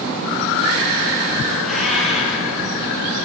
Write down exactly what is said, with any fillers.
(no speech)